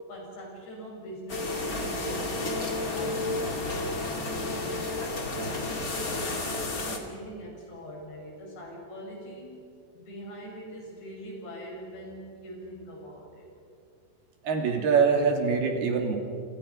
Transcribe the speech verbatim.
perception of business anything extraordinary. The psychology behind it is really wild when you think about it. And digital era has made it even